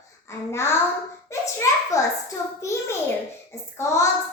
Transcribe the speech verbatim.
A noun which refers to female is called